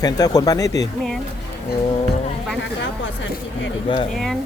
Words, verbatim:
แฟนเจ้าคนบ้านนี้ติแมนโอ้บ้านฮักแล้วปลอดสารพิษแท้ดิแมน